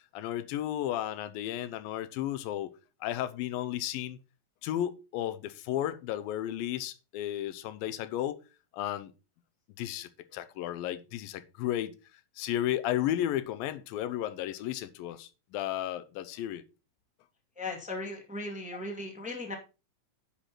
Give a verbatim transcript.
another two, and at the end another two. So I have been only seen two of the four that were released uh, some days ago, and this is spectacular. Like, this is a great series. I really recommend to everyone that is listening to us that that series. Yeah, it's a really, really, really, really nice.